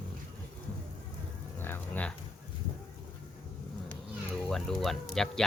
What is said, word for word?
เอาไงดูกันดูกันยักษ์ใหญ่